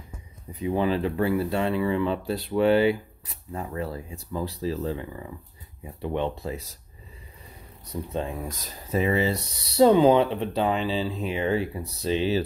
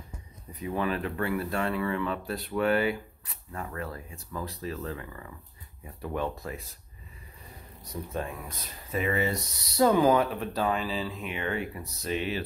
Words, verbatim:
If you wanted to bring the dining room up this way, not really. It's mostly a living room. You have to well place some things. There is somewhat of a dine-in here. You can see